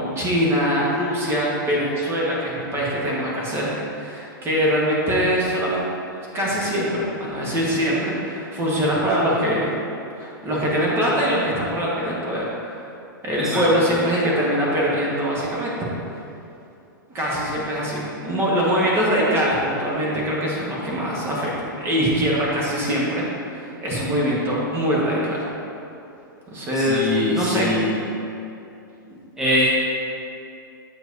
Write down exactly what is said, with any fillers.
China, Rusia, Venezuela, que es el país que tenemos acá cerca, que realmente solo, casi siempre, bueno, es decir siempre, funciona para los que, los que tienen plata y los que están por la vida del poder. El pueblo siempre es el que termina perdiendo, básicamente. Casi siempre es así. Los movimientos radicales, actualmente, creo que son los que más afectan. E izquierda casi siempre es un movimiento muy radical. Entonces, sí, no sé. Sí. Eh,